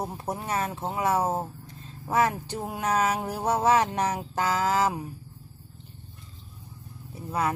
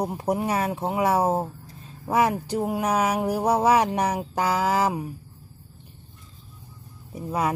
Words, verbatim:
ชมผลงานของเราว่านจูงนางหรือว่าว่านนางตามเป็นหวาน